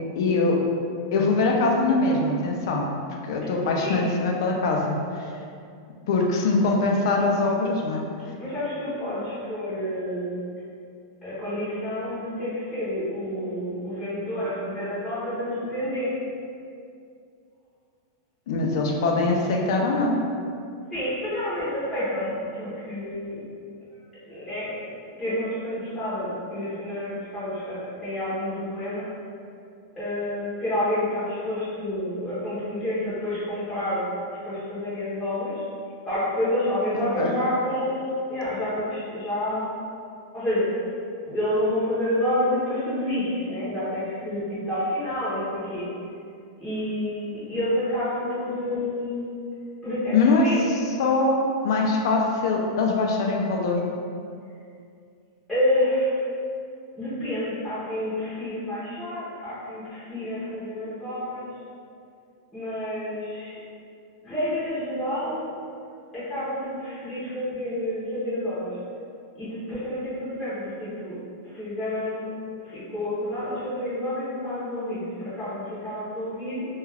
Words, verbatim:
E eu, eu vou ver a casa na mesma, atenção, porque eu estou Sim, apaixonadíssima pela casa. Porque se me compensar as obras, não é? mas sabes que tu podes pôr hum, a condição de ter que ser o, o, o vendedor a fazer as obras antes de vender. Mas eles podem aceitar ou não. Sim, mas normalmente aceitam, porque né, ter uma pessoa interessada, ainda por cima nessas casas que têm algum problema, uh, ter alguém que está disposto a comprometer-se a depois comprar depois de fazerem as obras. Claro que depois eles podem Ok. pagar já com. Yeah, já com já, ou seja, eles não vão fazer as obras e depois tu desistes, né? Já tens que tipo dar sinal e não sei o quê. E, e eles acabam por, hum, por. É Mas não por é isso. só mais fácil eles baixarem o valor? Uh, depende. Há quem prefira baixar, há quem prefira fazer as obras, mas regra geral acaba por preferir fazer, fazer as obras. E depois também tem tudo a ver, porque tipo, fizeram, ficou acordado eles fazerem as obras e está resolvido. Acaba de ficar resolvido